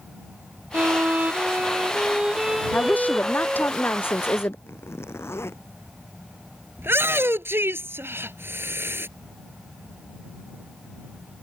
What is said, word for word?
I wish you would not talk nonsense, Isabel. Oh, jeez.